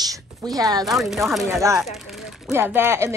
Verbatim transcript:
We have, I don't even know how many I got. We have that, and then